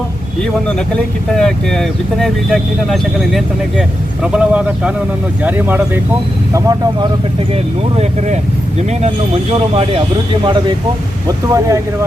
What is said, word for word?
ಈ ಒಂದು ನಕಲಿ ಕೀಟ ಬಿತ್ತನೆ ಬೀಜ ಕೀಟನಾಶಕಗಳ ನಿಯಂತ್ರಣಕ್ಕೆ ಪ್ರಬಲವಾದ ಕಾನೂನನ್ನು ಜಾರಿ ಮಾಡಬೇಕು. ಟೊಮಾಟೊ ಮಾರುಕಟ್ಟೆಗೆ ನೂರು ಎಕರೆ ಜಮೀನನ್ನು ಮಂಜೂರು ಮಾಡಿ ಅಭಿವೃದ್ಧಿ ಮಾಡಬೇಕು. ಒತ್ತುವರಿಯಾಗಿರುವ